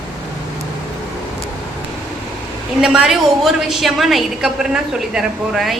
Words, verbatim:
இந்த மாதிரி ஒவ்வொரு விஷயமா நான் இதுக்கப்புறம் தான் சொல்லி தர போகிறேன்.